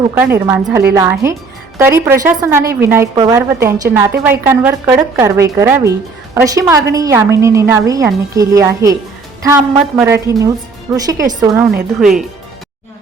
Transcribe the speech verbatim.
धोका निर्माण झालेला आहे। तरी प्रशासनाने विनायक पवार व त्यांच्या नातेवाईकांवर कडक कारवाई करावी अशी मागणी यामिनी निनावी यांनी केली आहे। ठाम मत मराठी न्यूज, ऋषिकेश सोनवणे, धुळे।